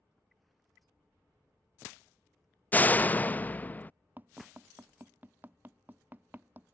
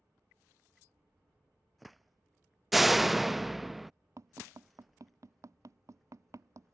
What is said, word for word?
(no speech)